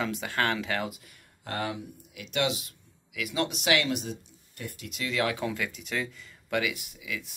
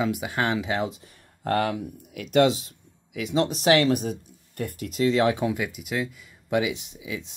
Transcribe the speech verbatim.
comes to handhelds. Um, it does. It's not the same as the fifty-two, the Icon fifty-two, but it's it's